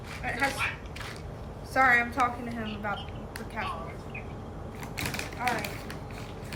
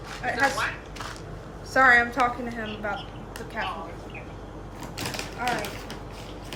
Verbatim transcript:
It has, what? Sorry, I'm talking to him about the cat food. Alright.